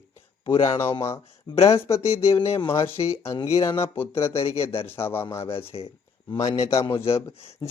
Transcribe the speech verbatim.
પુરાણોમાં બૃહસ્પતિ દેવને મહર્ષિ અંગિરાના પુત્ર તરીકે દર્શાવવામાં આવ્યા છે. માન્યતા મુજબ